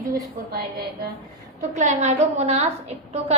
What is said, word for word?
जो स्कोर पाया जाएगा। तो क्लाइमाइडोमोनास एक्टोकार्डिया